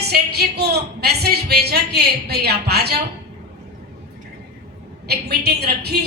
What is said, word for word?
सेठ जी को मैसेज भेजा कि भाई आप आ जाओ, एक मीटिंग रखी।